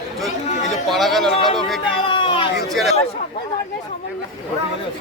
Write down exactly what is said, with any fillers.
এই যে পাড়াগাঁ লড়কা লোক